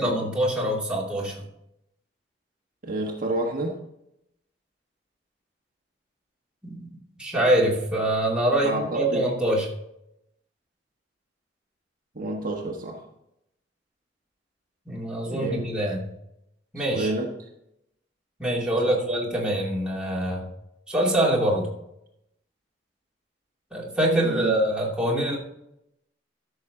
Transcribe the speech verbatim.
تمنتاشر او تسعتاشر. آه، اختار واحدة. مش عارف، انا رأيي ممكن أعتقد تمنتاشر. تمنتاشر صح. اظن إيه؟ كده يعني. ماشي. سؤالك. ماشي، اقول لك سؤال كمان، آه، سؤال سهل برضه. فاكر مم. آه، قوانين